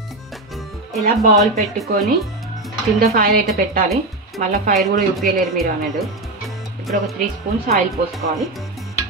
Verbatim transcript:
ఇలా బౌల్ పెట్టుకొని కింద ఫైర్ అయితే పెట్టాలి, మళ్ళీ ఫైర్ కూడా చూపించలేరు మీరు అనేది. ఇప్పుడు ఒక త్రీ స్పూన్స్ ఆయిల్ పోసుకోవాలి.